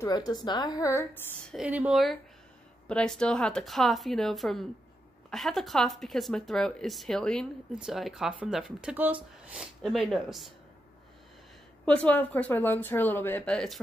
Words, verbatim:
throat does not hurt anymore, but I still have the cough, you know, from, I had the cough because my throat is healing, and so I cough from that, from tickles, and my nose. Once in a while, of course, my lungs hurt a little bit, but it's